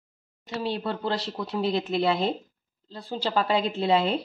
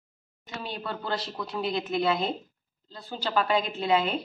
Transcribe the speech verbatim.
इथे मी भरपूर अशी कोथिंबीर घेतलेली आहे, लसूणच्या पाकळ्या घेतलेल्या आहे,